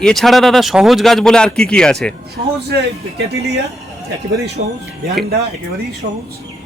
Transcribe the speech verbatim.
এছাড়া দাদা সহজ গাছ বলে আর কি কি আছে? সহজ ক্যাটেলিয়া একেবারেই সহজ, ভ্যান্ডা একেবারেই সহজ,